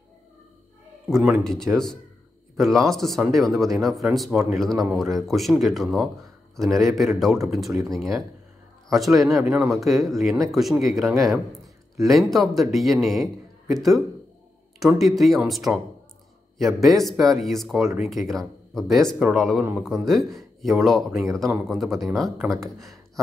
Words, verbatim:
Good morning teachers. இப்போ last Sunday வந்து பார்த்திங்கன்னா ஃப்ரெண்ட்ஸ் பாட்னிலேருந்து நம்ம ஒரு கொஷின் கேட்டிருந்தோம். அது நிறைய பேர் டவுட் அப்படின்னு சொல்லியிருந்தீங்க. ஆக்சுவலாக என்ன அப்படின்னா, நமக்கு என்ன கொஷின் கேட்குறாங்க, length of the DNA with twenty three Armstrong a base பேர் ஈஸ் கால்ட் அப்படின்னு கேட்குறாங்க. இப்போ பேஸ் பேரோட அளவு நமக்கு வந்து எவ்வளோ அப்படிங்கிறத நமக்கு வந்து பார்த்திங்கன்னா கணக்கு.